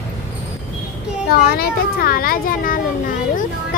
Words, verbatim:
Loan అయితే చాలా జనాలు ఉన్నారు.